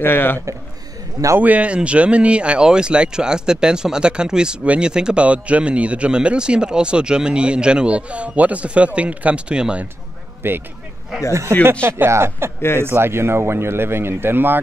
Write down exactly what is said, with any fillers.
Yeah, yeah. Now we're in Germany. I always like to ask that bands from other countries, when you think about Germany, the German metal scene, but also Germany in general, what is the first thing that comes to your mind? Big. Yeah, huge. Yeah. Yeah, it's, it's like, you know, when you're living in Denmark